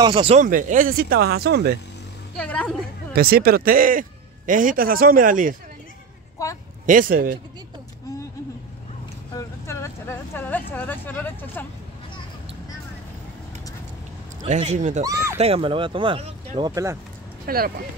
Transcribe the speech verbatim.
Baja sazón, ese sí está baja sazón, ve. Qué grande. Pues sí, pero usted, ese sí está sazón, mira, Liz. ¿Cuál? Ese, ve. Chiquitito. Ese sí me está. Téngame, lo voy a tomar. Lo voy a pelar. Pelar,